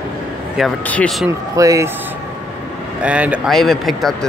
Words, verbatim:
You have a kitchen place. And I even picked up this